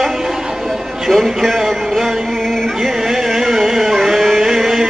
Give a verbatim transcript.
چون کم رنگه